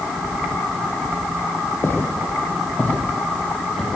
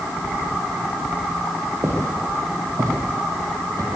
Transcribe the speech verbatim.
(no speech)